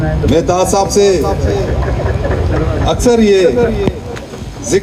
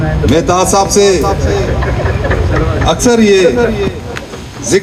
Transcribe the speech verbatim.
मैं दास साहब से अक्सर ये